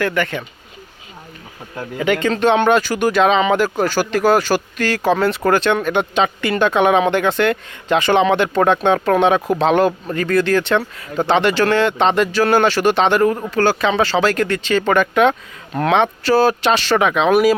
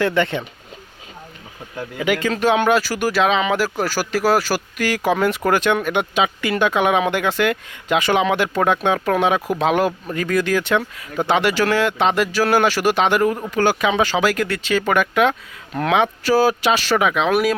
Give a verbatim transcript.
দেখেন এটা কিন্তু আমরা শুধু যারা আমাদের সত্যি সত্যি কমেন্টস করেছেন এটা চার তিনটা কালার আমাদের কাছে যে আসলে আমাদের প্রোডাক্ট নেওয়ার পর ওনারা খুব ভালো রিভিউ দিয়েছেন তো তাদের জন্য তাদের জন্য না শুধু তাদের উপলক্ষে আমরা সবাইকে দিচ্ছি এই প্রোডাক্টটা মাত্র চারশো টাকা অনলি